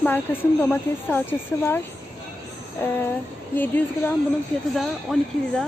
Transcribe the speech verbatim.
markasının domates salçası var. Ee, yedi yüz gram, bunun fiyatı da on iki lira.